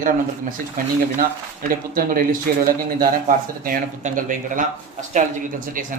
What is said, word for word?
Telegram நம்பருக்கு message பண்ணிங்க அப்படின்னா என்னுடைய புத்தகங்களுடைய லிஸ்ட் விளக்கங்கள் தரேன். பார்த்துட்டு தேவையான புத்தகங்கள் வைக்கிடலாம். Astrological consultation